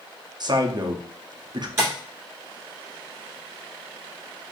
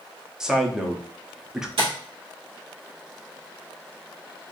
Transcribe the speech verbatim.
Side note,